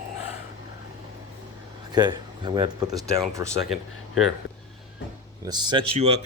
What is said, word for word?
Okay, I'm gonna have to put this down for a second. Here, I'm gonna set you up